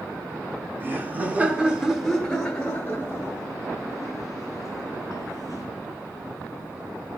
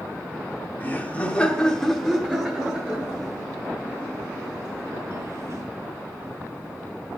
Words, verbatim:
(no speech)